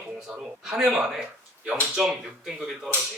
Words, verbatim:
공사로 한 해 만에 영 점 육 등급이 떨어진